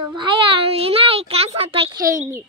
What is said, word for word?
ভাই আমি না এই কাঁচাটা খেয়ে নি।